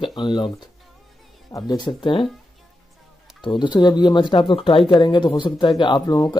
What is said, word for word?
The unlocked, आप देख सकते हैं। तो दोस्तों जब ये मेथड आप लोग ट्राई करेंगे तो हो सकता है कि आप लोगों का